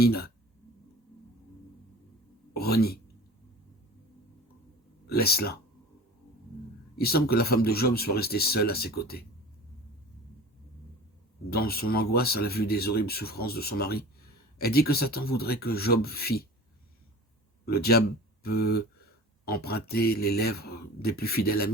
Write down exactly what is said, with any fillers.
Nina, renie. Laisse-la. Il semble que la femme de Job soit restée seule à ses côtés. Dans son angoisse à la vue des horribles souffrances de son mari, elle dit que Satan voudrait que Job fît. Le diable peut emprunter les lèvres des plus fidèles amis